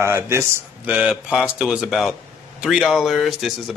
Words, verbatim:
Uh, this the pasta was about three dollars. This is